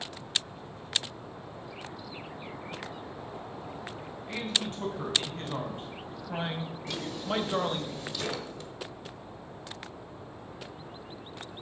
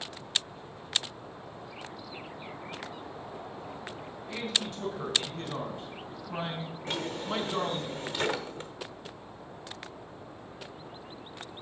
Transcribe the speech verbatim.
And he took her in his arms, crying, "My darling."